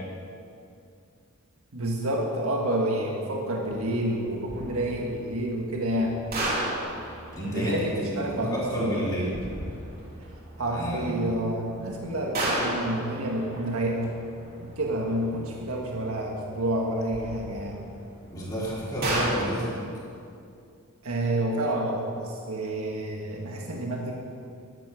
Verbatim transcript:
بالظبط اه يعني بفكر بالليل وبكون رايق بالليل وكده يعني. انت دماغي يمكن بتشتغل بتنامك اكتر بالليل. بالليل. حرفيا الناس كلها بتقول إن الدنيا بتكون رايقة كده، ما بيكونش في دوشة ولا صداع ولا أي حاجة يعني. بس ده خفيف قوي على جسمك. آه وفعلا اه بس آه بحس إن دماغي